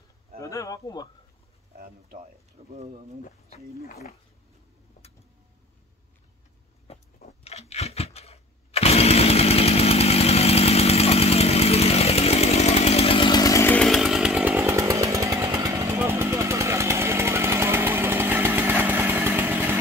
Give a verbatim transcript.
Ada aku mah. Anu tok. Enggak sini tuh.